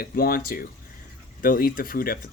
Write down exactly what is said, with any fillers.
want to. They'll eat the food at the